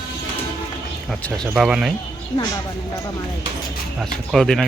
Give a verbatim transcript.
আচ্ছা আচ্ছা, বাবা নাই? না বাবা নাই, বাবা মারা গেছে। আচ্ছা, কতদিন